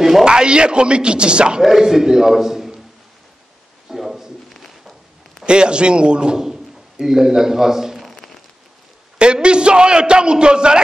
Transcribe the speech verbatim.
aïe comme kitisa. Et il a eu la grâce. Et biso yo tangu tozala